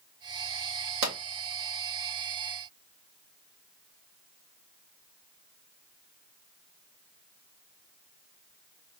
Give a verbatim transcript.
(no speech)